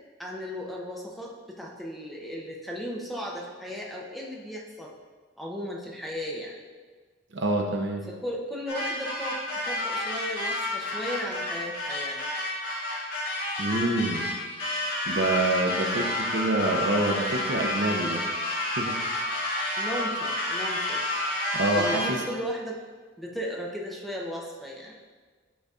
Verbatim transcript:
عن الو- الوصفات بتاعت ال- اللي تخليهم سعداء في الحياة، أو إيه اللي بيحصل عموما في الحياة يعني. اه تمام. فكل كل واحدة بتقعد تطبق شوية وصفة شوية على حياتها يعني. مم. ده ده فكر كده، اه ده فكر أجنبي ده. ممكن ممكن اه يعني حاسس. كل واحدة بتقرا كده شوية الوصفة يعني.